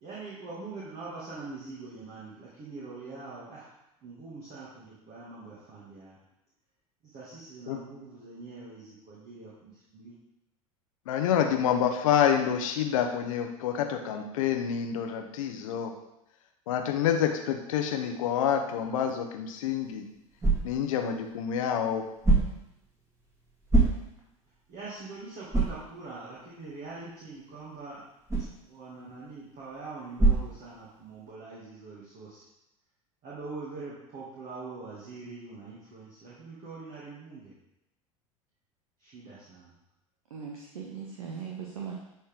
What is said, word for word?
Yaani wabunge tunawapa sana mizigo jamani, lakini roli yao ah, ngumu sana kwenye kwa haya mambo ya fund ya taasisi zina nguvu zenyewe hizi kwa ajili ya kudistribute. Na wenyewe wanajimwamba fai, ndo shida kwenye wakati wa kampeni, ndo tatizo. Wanatengeneza expectation kwa watu ambazo kimsingi ni nje ya majukumu yao. Yes, ndio jinsi ya kupata kura, lakini reality ni kwamba wana nani, power yao ni ndogo sana kumobilize hizo resources. Labda uwe very popular, uwe waziri, una influence, lakini ukiwa ordinary mbunge shida sana. Umemsikia jinsi anavyosema